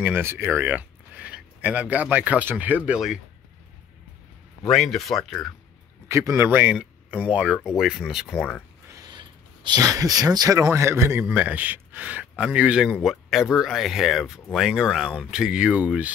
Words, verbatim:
in this area. And I've got my custom Hillbilly rain deflector, keeping the rain and water away from this corner. So since I don't have any mesh, I'm using whatever I have laying around to use